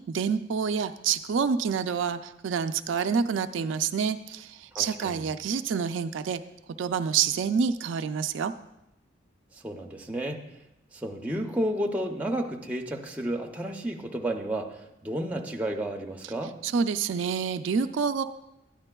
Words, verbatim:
電報や蓄音機などは普段使われなくなっていますね。社確かに。会や技術の変化で言葉も自然に変わりますよ。そうなんですね。その流行語と長く定着する新しい言葉にはどんな違いがありますか？そうですね。流行語